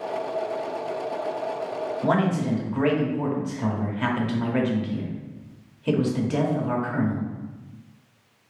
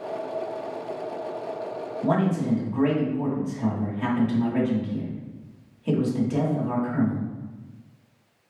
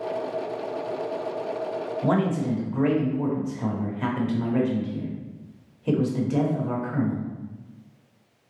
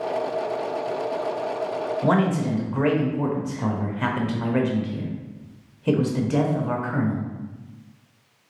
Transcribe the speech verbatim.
One incident of great importance, however, happened to my regiment here. It was the death of our colonel.